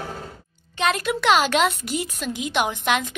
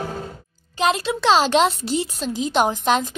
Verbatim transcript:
कार्यक्रम का आगाज गीत, संगीत और सांस्कृतिक